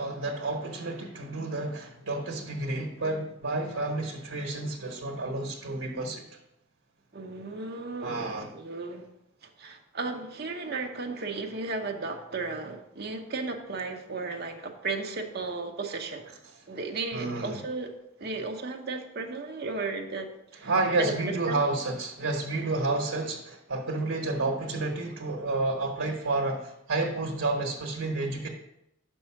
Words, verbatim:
uh, that opportunity to do the doctor's degree, but my family situations does not allow us to be pursued. Uh, Mm. Um, here in our country, if you have a doctoral, you can apply for like a principal position. They, they mm. also they also have that privilege or that Ah, yes, we do benefit. have such. Yes, we do have such a privilege and opportunity to uh, apply for a higher post job, especially in the education.